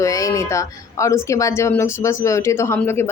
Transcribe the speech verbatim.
सोया ही नहीं था। और उसके बाद जब हम लोग सुबह सुबह उठे तो हम लोग के